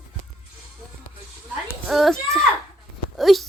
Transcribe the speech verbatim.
아니 진짜. 으이씨.